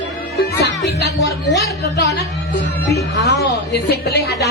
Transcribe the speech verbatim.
Sapi kan nguar-nguar tontonan. Di hal yang sing pelih ada